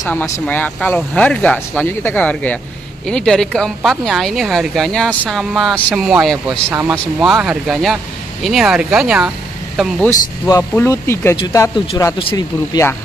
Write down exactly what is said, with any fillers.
sama semua ya. Kalau harga, selanjutnya kita ke harga ya. Ini dari keempatnya, ini harganya sama semua ya bos, sama semua harganya. Ini harganya tembus dua puluh tiga juta tujuh ratus ribu rupiah.